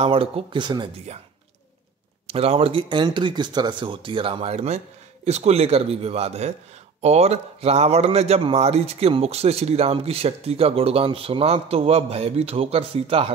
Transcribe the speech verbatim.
रावण को किसने दिया। रावण की एंट्री किस तरह से होती है रामायण में, इसको लेकर भी विवाद है। और रावण ने जब मारीच के मुख से श्री राम की शक्ति का गुणगान सुना तो वह भयभीत होकर सीता